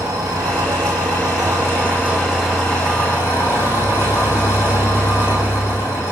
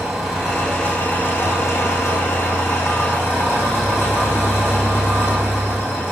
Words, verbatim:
(no speech)